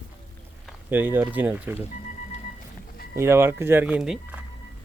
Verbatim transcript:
ఇది ఒరిజినల్ చూడు, ఇది వర్క్ జరిగింది.